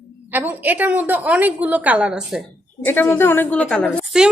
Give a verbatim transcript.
এবং এটার মধ্যে অনেকগুলো কালার আছে, এটার মধ্যে অনেকগুলো কালার আছে।